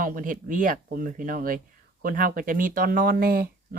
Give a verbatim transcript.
น้องเพิ่นเฮ็ดเวียกผมพี่น้องเอ้ยคนเฮาก็จะมีตอนนอนแน่